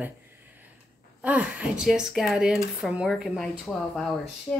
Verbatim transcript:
Uh, I just got in from working my twelve hour shift.